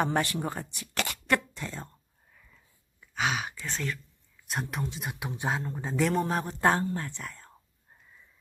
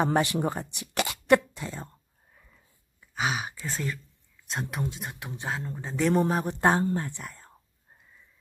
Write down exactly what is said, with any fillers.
안 마신 것 같이 깨끗해요. 아, 그래서 전통주 전통주 하는구나. 내 몸하고 딱 맞아요.